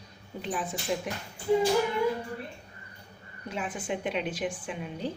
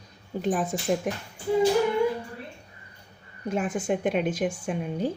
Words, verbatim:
Glasses అయితే glasses అయితే ready చేస్తానండి.